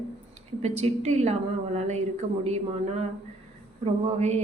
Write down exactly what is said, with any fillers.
இப்போ சிட்டு இல்லாமல் அவளால் இருக்க முடியுமானா ரொம்பவே